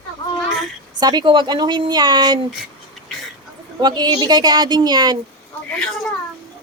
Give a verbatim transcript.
Sabi ko, wag anuhin yan. Wag ibigay kay ading yan.